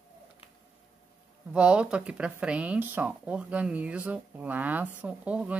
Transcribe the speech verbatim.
Volto aqui pra frente, ó, organizo o laço, organizo